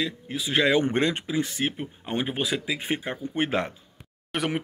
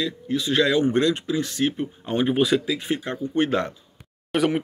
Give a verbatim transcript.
Isso já é um grande princípio onde você tem que ficar com cuidado. Coisa muito